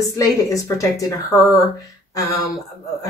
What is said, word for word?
This lady is protecting her um